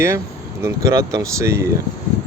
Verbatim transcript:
Донкрат там все є.